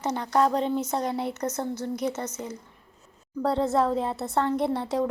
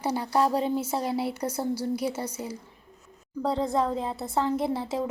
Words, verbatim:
ना, का बरं मी सगळ्यांना इतकं समजून घेत असेल. बरं जाऊ दे, आता सांगेन ना तेवढं